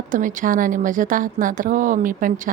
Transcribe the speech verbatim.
तुम्ही छान आणि मजेत आहात ना? तर हो, मी पण छान